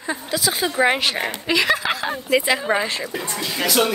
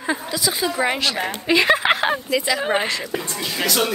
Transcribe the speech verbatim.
Dat is toch veel gruncher? Ja, dit is echt gruncher.